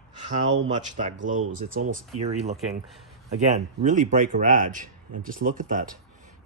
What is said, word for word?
how much that glows. It's almost eerie looking. Again, really bright garage. And just look at that.